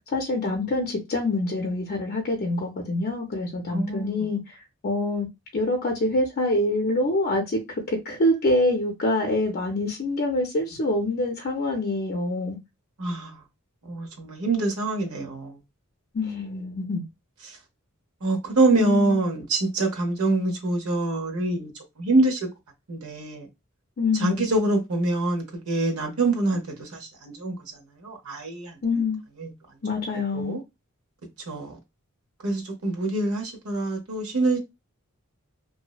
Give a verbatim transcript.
사실 남편 직장 문제로 이사를 하게 된 거거든요. 그래서 남편이 어. 어 여러 가지 회사 일로 아직 그렇게 크게 육아에 많이 신경을 쓸 수 없는 상황이에요. 아. 어 정말 힘든 상황이네요. 어 그러면 진짜 감정 조절이 조금 힘드실 것 같은데 음. 장기적으로 보면 그게 남편분한테도 사실 안 좋은 거잖아요. 아이한테는 음. 당연히 또 안 좋을 맞아요. 테고. 그쵸. 그래서 조금 무리를 하시더라도 쉬는